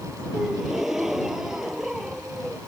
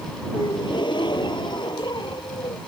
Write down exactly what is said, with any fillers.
(no speech)